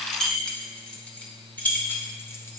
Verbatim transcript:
(no speech)